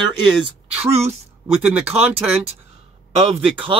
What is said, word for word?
there is truth within the content of the content